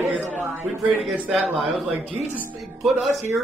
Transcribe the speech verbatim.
We prayed against that lie. I was like, Jesus put us here